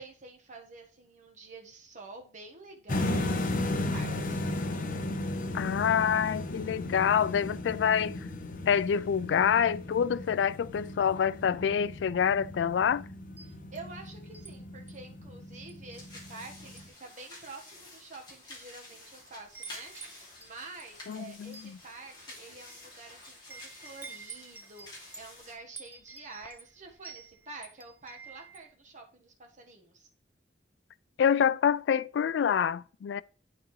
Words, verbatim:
pensei em fazer assim um dia de sol bem legal. Ai, que legal. Daí você vai é, divulgar e tudo. Será que o pessoal vai saber e chegar até lá? Eu acho que sim, porque inclusive esse parque ele fica bem próximo do shopping que geralmente eu faço, né? Mas é, esse Uhum. parque ele é um lugar assim todo florido, é um lugar cheio de árvores. Você já foi nesse parque? É o parque lá perto do shopping dos passarinhos. Eu já passei por lá, né?